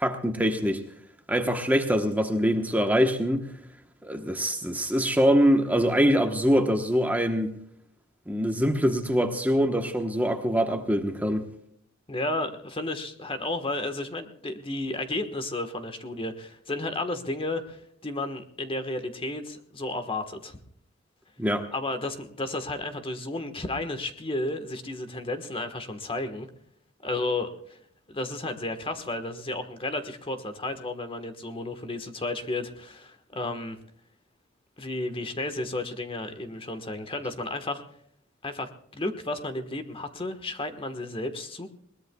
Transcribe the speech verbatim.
faktentechnisch einfach schlechter sind, was im Leben zu erreichen. Das, das ist schon, also eigentlich absurd, dass so ein, eine simple Situation das schon so akkurat abbilden kann. Ja, finde ich halt auch, weil, also ich meine, die, die Ergebnisse von der Studie sind halt alles Dinge, die man in der Realität so erwartet. Ja. Aber dass, dass das halt einfach durch so ein kleines Spiel sich diese Tendenzen einfach schon zeigen, also das ist halt sehr krass, weil das ist ja auch ein relativ kurzer Zeitraum, wenn man jetzt so Monopoly zu zweit spielt, ähm, wie, wie schnell sich solche Dinge eben schon zeigen können, dass man einfach, einfach Glück, was man im Leben hatte, schreibt man sich selbst zu.